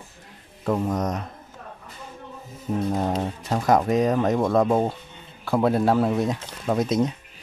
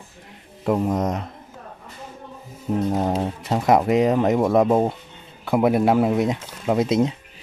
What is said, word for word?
cùng uh, tham khảo cái mấy bộ loa bầu không bao năm này quý vị nhé, loa vi tính nhé.